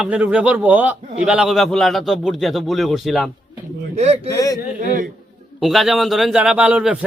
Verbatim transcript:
আপনার উপরে পড়বো ইবালা কইবা ফুলাটা তো বুট দিয়ে তো বুলি করছিলাম। ওকা যেমন ধরেন যারা বালুর ব্যবসা